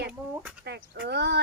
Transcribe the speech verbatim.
แตกเออ